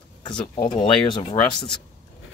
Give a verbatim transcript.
because of all the layers of rust that's